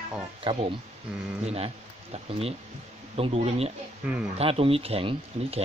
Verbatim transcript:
ออกครับผมนี่นะจับตรงนี้ต้องดูตรงนี้ถ้าตรงนี้แข็งอันนี้แข็ง